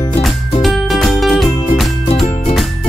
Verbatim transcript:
(no speech)